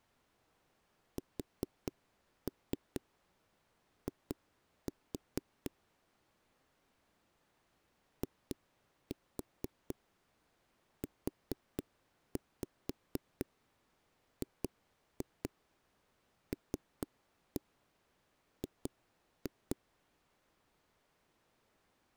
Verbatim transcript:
(no speech)